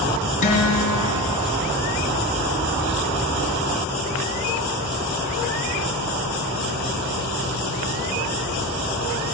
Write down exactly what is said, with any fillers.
(no speech)